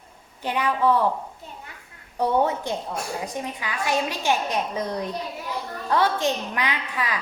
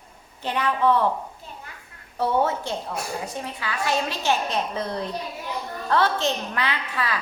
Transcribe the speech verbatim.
แกะดาวออกแกะแล้วค่ะโอ้ยแกะออกแล้วใช่ไหมคะใครยังไม่ได้แกะแกะเลยโอ้เก่งมากค่ะ